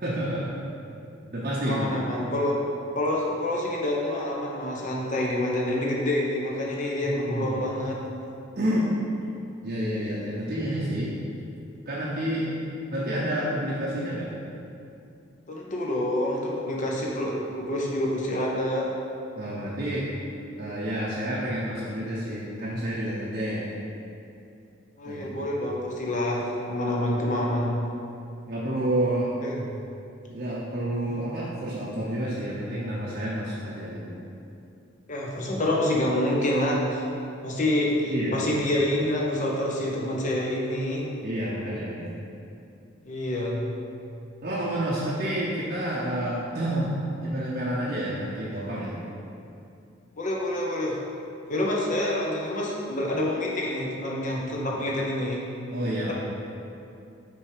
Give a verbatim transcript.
Udah pasti itu. Aman aman. Kalau kalau kalau si Kindaro mah aman mah santai dia mah dan ini gede ini makanya dia dia nggak ngeblok banget. Ya, ya, ya. Yang penting ini sih. Kan nanti berarti ada publikasinya nggak? Tentu dong untuk publikasi pro- progres juga pasti ada. Nah, berarti eh, ya saya pengen masuk juga sih. Kan saya juga kerja ya. Ah ya Pengen. boleh dong pastilah aman-aman tuh mah aman. Nggak perlu, Eh, nggak perlu apa first author juga sih. Yang penting nama saya masuk aja gitu. ya Versatile pasti nggak mungkin lah. Pasti Iya, pasti dia ini lah Versatile si teman saya ini. iya makanya itu. Iya. Oh, aman mas. Nanti kita eh, email-emailan aja ya. Nanti gampang ya. Boleh boleh boleh. Yaudah mas saya lanjutin mas. Ada mau meeting nih tentang yang tentang penelitian ini. Oh iya.